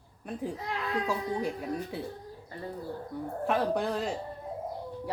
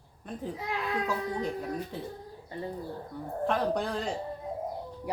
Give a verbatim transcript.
มันถือคือของกูเห็ดแล้วมันถือไปเลยเขาเอิ่มไปเลย